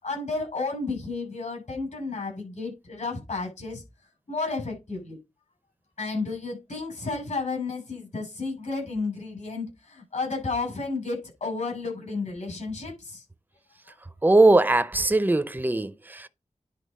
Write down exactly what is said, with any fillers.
on their own behavior tend to navigate rough patches more effectively. And do you think self awareness is the secret ingredient uh, that often gets overlooked in relationships? Oh, absolutely.